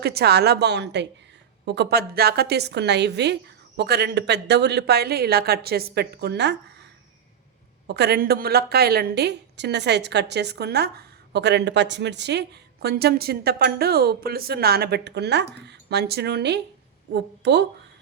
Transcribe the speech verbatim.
చాలా బాగుంటాయి. ఒక పది దాకా తీసుకున్నా. ఇవి ఒక రెండు పెద్ద ఉల్లిపాయలు ఇలా కట్ చేసి పెట్టుకున్నా, ఒక రెండు ములక్కాయలండి చిన్న సైజు కట్ చేసుకున్న, ఒక రెండు పచ్చిమిర్చి, కొంచెం చింతపండు పులుసు నానబెట్టుకున్న, మంచి నూనె, ఉప్పు,